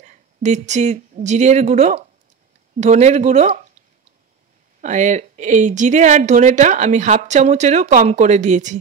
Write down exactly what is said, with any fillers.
দিচ্ছি জিরের গুঁড়ো, ধনের গুঁড়ো। আর এই জিরে আর ধনেটা আমি হাফ চামচেরও কম করে দিয়েছি।